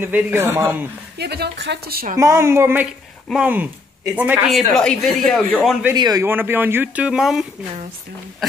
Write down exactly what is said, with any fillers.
the video, Mom. Yeah, but don't cut the shot. Mom, we're making... Mom, it's we're making a bloody video. You're on video. You want to be on YouTube, Mom? No, still.